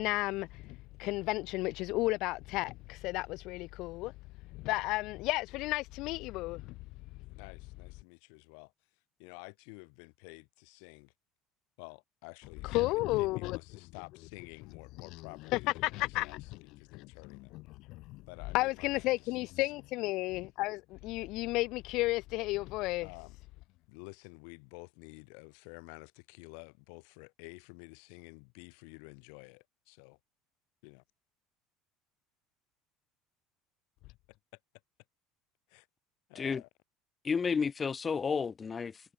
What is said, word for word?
NAMM convention, which is all about tech, so that was really cool. But um, yeah, it's really nice to meet you all. Nice, nice to meet you as well. You know, I too have been paid to sing. Well, actually, cool. Somebody wants to stop singing more, more properly because they're charting them. But I, I was going to say, can you sing to me? I was you. You made me curious to hear your voice. Um, listen, we both need a fair amount of tequila, both for A, for me to sing, and B, for you to enjoy it. So, you know. Dude, you made me feel so old, and I